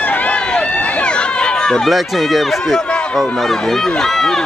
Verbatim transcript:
That black team gave a stick. Oh, no, they didn't.